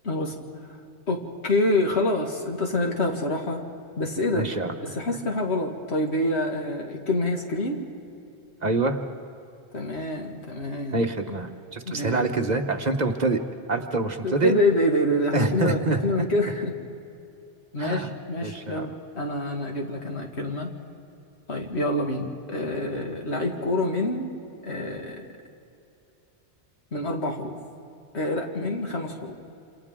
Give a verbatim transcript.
آه بس اوكي خلاص انت سألتها بصراحة، بس ايه ده؟ ماشي. بس حاسس في حاجة غلط. طيب هي آه، الكلمة هي سكرين؟ ايوه. تمام اي تمام. خدمه، شفت بسهل عليك ماشي. ازاي عشان انت مبتدئ. عارف انت لو مش ايه ده ايه ده مبتدئ. ايه ده ايه ده احنا فينا احنا فينا من كده. ماشي ماشي ماشي يا عم. يلا انا انا اجيب لك انا كلمة. طيب يلا بينا. آه لعيب كورة من آه من اربع حروف. آه لا، من خمس حروف.